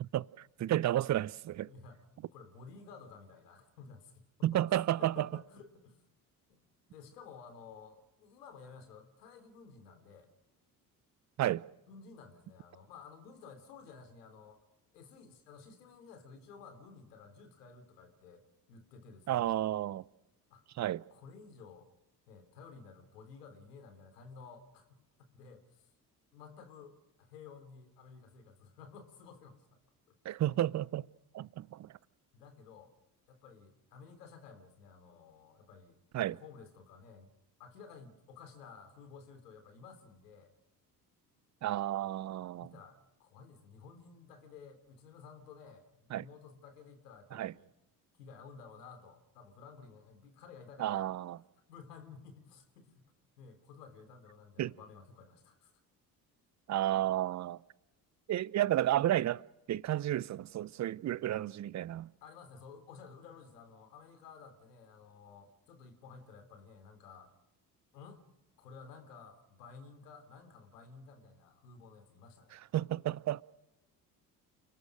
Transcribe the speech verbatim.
絶対騙せないですね。いや、これボディーガードかみたいな感じなんですけど。で、しかも、あの、今もやりましたけど、退役軍人なんで、はい。軍人なんですね。あの、まあ、あの、軍人とかソルジャーなしに、あの、エスイー、あのシステムエンジニアですけど、一応まあ、軍に行ったら銃使えるとか言って、言っててですあね、あ、あ、はい。これ以上、ね、頼りになるボディーガードいねえなみたいな感じので、全く平穏にアメリカ生活あの過ごせました。だけど、やっぱりアメリカ社会もですね、あの、やっぱりはい。ホームレスとかね、明らかにおかしな風貌してる人やっぱいますんで、見たあら怖いですね。日本人だけで、うちの嫁さんとね、あ、はい。妹だけで言ったらやっぱりはい。気が合うんだろうなと。多分フランクリンが、彼がいたからあ無難にね、言葉が言えたんだろうなみたいな場面は結構ありました。あ、ああ。え、やっぱなんか危ないなって感じるんですよ。そう、そういう裏裏の字みたいな。ありますね、そうおっしゃる裏路地さん、あのアメリカだってね、あのちょっと一本入ったらやっぱりね、なんか、んこれはなんか売人か、なんかの売人かみたいな風貌のやついましたね。